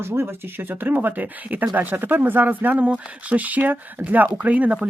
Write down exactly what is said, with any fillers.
можливості щось отримувати і так далі. А тепер ми зараз глянемо, що ще для України на полі.